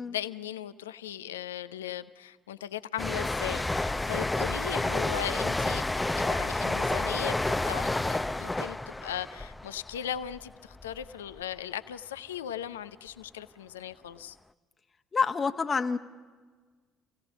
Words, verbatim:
هتبدئي منين وتروحي آآ لمنتجات عاملة إزاي؟ بتبقى مشكلة وأنتِ بتختاري في ال الأكل الصحّي والّا ما عندكيش مشكلة في الميزانية خالص؟ لأ، هو طبعًا